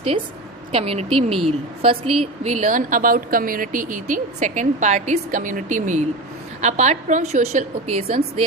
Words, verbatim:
is community meal. Firstly, we learn about community eating. Second part is community meal. Apart from social occasions, there